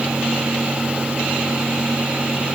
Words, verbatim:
(no speech)